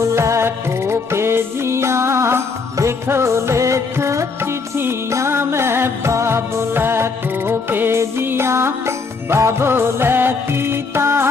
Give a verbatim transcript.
को भेजियां लिखो लेख चिट्ठियां मैं बाबुला को भेजियां बाबुला की